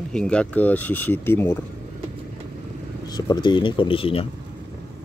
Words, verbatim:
hingga ke sisi timur. Seperti ini kondisinya.